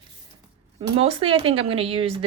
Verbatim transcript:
Mostly I think I'm going to use